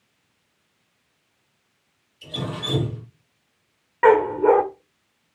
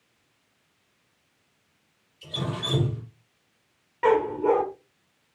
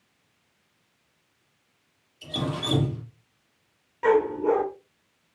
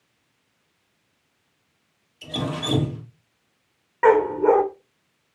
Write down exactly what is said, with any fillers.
(no speech)